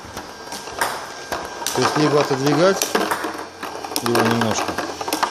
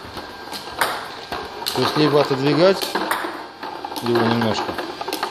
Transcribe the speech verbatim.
То есть либо отодвигать его немножко,